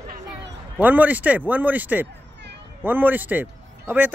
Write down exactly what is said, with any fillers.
One more step, one more step, one more step. अब